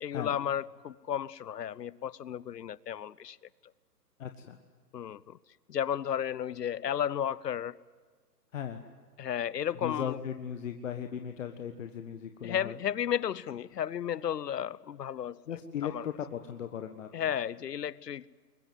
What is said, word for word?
এগুলো হ্যাঁ। আমার খুব কম শোনা হয়। আমি পছন্দ করি না তেমন বেশি একটা। আচ্ছা। হুম, হুম। যেমন ধরেন ওই যে অ্যালান ওয়াকার হ্যাঁ। হ্যাঁ, এরকম ডিসর্টেড মিউজিক বা হেভি মেটাল টাইপের যে মিউজিক গুলা হেভি হয়। হেভি মেটাল শুনি। হেভি মেটাল আ ভালো আছে জাস্ট আমার ইলেকট্রো টা কাছে। পছন্দ করেন না আপনি। হ্যাঁ, এই যে ইলেকট্রিক